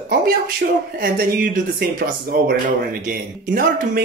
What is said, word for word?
Oh yeah, sure. And then you do the same process over and over and again. In order to make